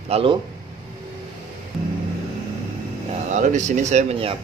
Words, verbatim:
Lalu, nah, lalu di sini saya menyiapkan